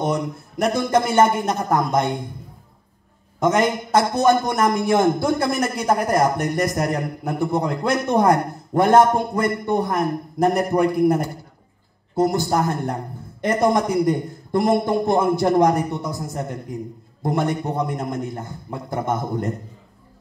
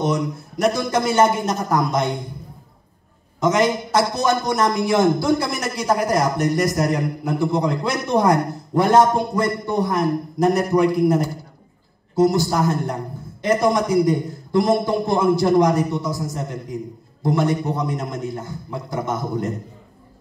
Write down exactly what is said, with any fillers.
na doon kami lagi nakatambay. Okay? Tagpuan po namin yon. Doon kami nagkita-kita. Upland Lester, yan, nandun po kami. Kwentuhan. Wala pong kwentuhan na networking na nag... Kumustahan lang. Eto matindi. Tumungtong po ang January two thousand seventeen. Bumalik po kami ng Manila. Magtrabaho ulit.